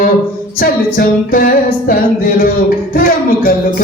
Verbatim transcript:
చలి చంపేస్తాందిరో ఎముకలు